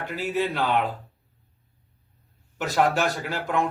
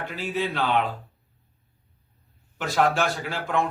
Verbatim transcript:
ਚਟਣੀ ਦੇ ਨਾਲ ਪ੍ਰਸ਼ਾਦਾ ਛਕਣਾ।